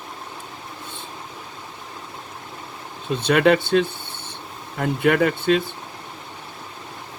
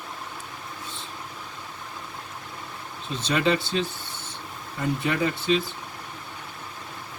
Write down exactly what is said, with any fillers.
So z axis and z axis